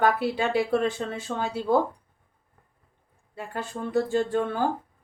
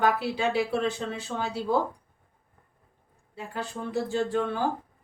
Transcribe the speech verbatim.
বাকিটা ডেকোরেশনের সময় দিব, দেখার সৌন্দর্যের জন্য।